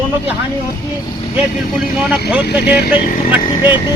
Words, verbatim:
दोनों की हानि होती है। ये बिल्कुल इन्होंने खोद के घेर दे, इसकी मट्टी दे दे।